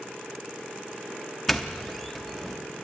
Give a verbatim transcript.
(no speech)